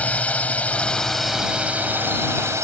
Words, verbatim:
(no speech)